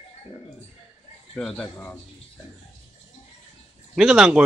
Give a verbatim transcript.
这再看，那个难过。